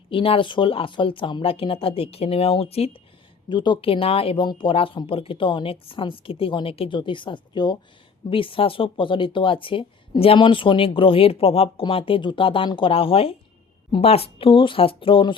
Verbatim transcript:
Inner soul আসল চামড়া কিনা তা দেখে নেওয়া উচিত। জুতো কেনা এবং পরা সম্পর্কিত অনেক সাংস্কৃতিক অনেকে জ্যোতিষশাস্ত্রীয় বিশ্বাসও প্রচলিত আছে। যেমন শনি গ্রহের প্রভাব কমাতে জুতা দান করা হয়। বাস্তুশাস্ত্র অনুসারে